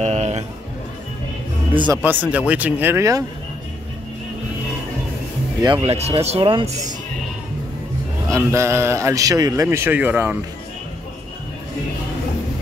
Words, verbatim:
Uh, this is a passenger waiting area. We have like restaurants, and uh, I'll show you. Let me show you around.